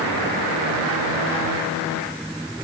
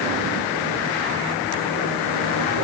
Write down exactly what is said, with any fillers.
(no speech)